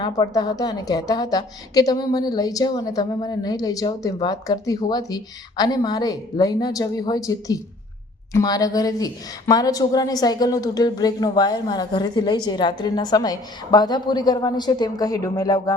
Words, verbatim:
ના પડતા હતા અને કહેતા હતા કે તમે મને લઈ જાઓ અને તમે મને નહીં લઈ જાઓ તેમ વાત કરતી હોવાથી અને મારે લઈ ન જવી હોય જેથી મારા ઘરેથી મારા છોકરાની સાયકલનો તૂટેલ બ્રેકનો વાયર મારા ઘરેથી લઈ જઈ રાત્રિના સમયે બાધા પૂરી કરવાની છે તેમ કહી ડુમેલાવ ગામ